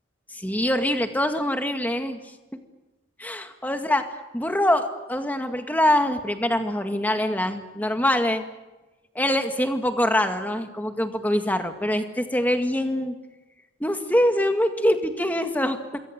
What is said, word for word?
Sí, horrible, todos son horribles. O sea, Burro, o sea, en las películas, las primeras, las originales, las normales, él sí es un poco raro, ¿no? Es como que un poco bizarro, pero este se ve bien, no sé, se ve muy creepy, ¿qué es eso?